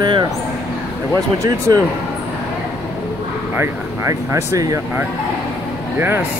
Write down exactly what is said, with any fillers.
There at Westwood Jiu-Jitsu. I, I, I see you. I, yes.